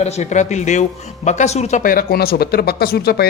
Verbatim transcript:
क्षेत्रातील देव बकासूरचा पैरा कोणासोबत, तर बकासूरचा पैरा